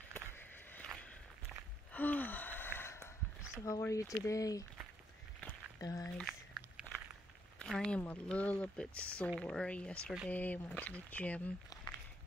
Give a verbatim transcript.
So how are you today, guys? I am a little bit sore. Yesterday I went to the gym